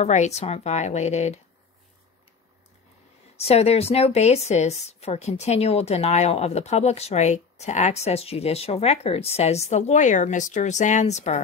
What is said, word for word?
our rights aren't violated. So there's no basis for continual denial of the public's right to access judicial records, says the lawyer, Mister Zansberg.